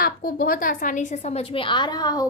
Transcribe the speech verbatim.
आपको बहुत आसानी से समझ में आ रहा हो।